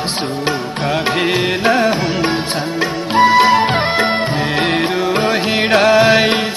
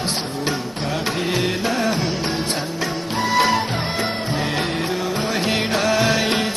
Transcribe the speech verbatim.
सुख भेल हुन्छन् मेरो हिँडाइ